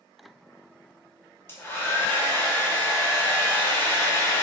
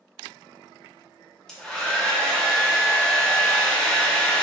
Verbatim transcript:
(no speech)